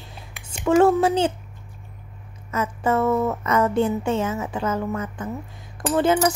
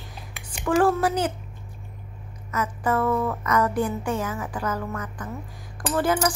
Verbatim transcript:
sepuluh menit atau al dente ya, nggak terlalu matang. Kemudian masuk